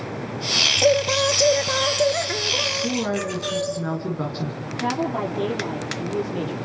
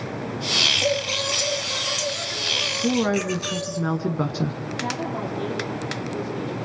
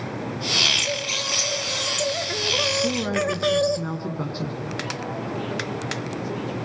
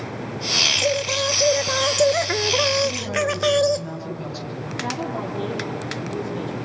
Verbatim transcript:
Alright, let's press this melted button. Travel by daily.